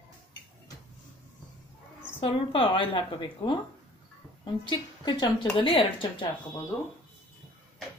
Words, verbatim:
ಸ್ವಲ್ಪ ಆಯಿಲ್ ಹಾಕಬೇಕು. ಒಂದು ಚಿಕ್ಕ ಚಮಚದಲ್ಲಿ ಎರಡು ಚಮಚ ಹಾಕೋಬಹುದು.